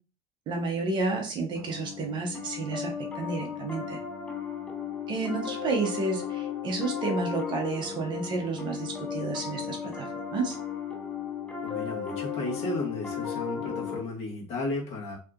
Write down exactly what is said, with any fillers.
La mayoría siente que esos temas sí les afectan directamente. En otros países, esos temas locales suelen ser los más discutidos en estas plataformas. Pues mira, en muchos países donde se usan plataformas digitales para